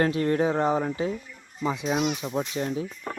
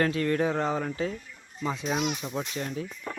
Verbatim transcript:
ఇలాంటి వీడియో రావాలంటే మా ఛానల్ని సపోర్ట్ చేయండి.